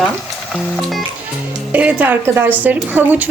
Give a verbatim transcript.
Evet arkadaşlarım, havuç